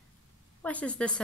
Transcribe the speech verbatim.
What is this